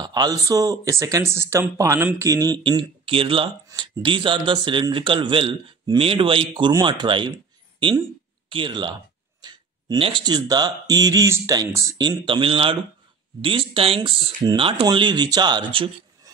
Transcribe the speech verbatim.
Also, a second system, Panamkeni in Kerala. These are the cylindrical well made by Kurma tribe in Kerala. Next is the Eries tanks in Tamil Nadu. These tanks not only recharge